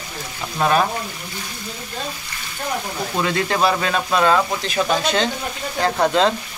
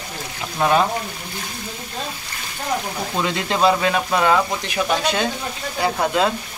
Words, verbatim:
আপনারা উপরে দিতে পারবেন আপনারা প্রতি শতাংশে এক হাজার